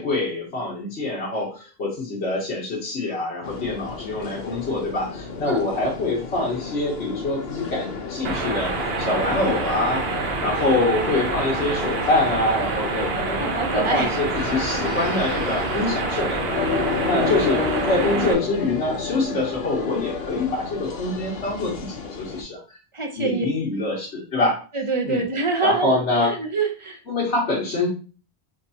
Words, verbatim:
柜放文件，然后我自己的显示器啊，然后电脑是用来工作，对吧？那嗯。我还会放一些，比如说自己感兴趣的小玩偶啊，然后会放一些手办啊，然后会可能哦，好可呃，放一些爱。自己喜欢的这个音响设备。那就是在工作之余呢，休息的时候，我也可以把这个空间当做自己的休息室啊，太惬意了。影音娱乐室，对吧？对对对嗯，对。然后呢，因为它本身